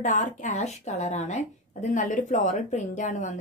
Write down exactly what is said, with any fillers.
Dark ash കളറാണ്. അത് നല്ലൊരു ഫ്ലോറൽ പ്രിന്റ് ആണ് വന്നത്.